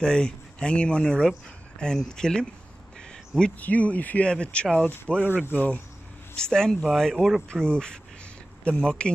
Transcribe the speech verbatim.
they hang him on a rope and kill him. Would you, if you have a child, boy or a girl, stand by or approve the mocking